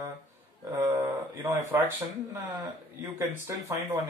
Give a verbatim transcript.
uh, you know, a fraction, uh, you can still find one